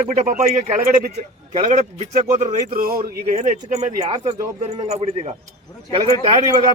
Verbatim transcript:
ಬಿಟ್ಟ ಪಾಪ ಈಗ ಕೆಳಗಡೆ ಬಿಚ್ಚ ಕೆಳಗಡೆ ಬಿಚ್ಚಕ್ ಹೋದ್ರೆ ರೈತರು ಅವ್ರು ಈಗ ಏನು ಹೆಚ್ಚು ಕಮ್ಮಿ ಅದು ಯಾರು ಸರ್ ಜವಾಬ್ದಾರಿ ನಂಗೆ ಆಗ್ಬಿಟ್ಟಿದೆ ಈಗ ಕೆಳಗಡೆ ಟ್ಯಾಡ್ ಇವಾಗ